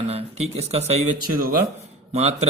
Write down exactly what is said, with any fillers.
ठीक, इसका सही विच्छेद होगा मात्रा